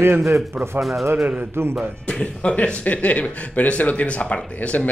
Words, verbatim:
Bien de profanadores de tumbas. Pero ese, pero ese lo tienes aparte, ese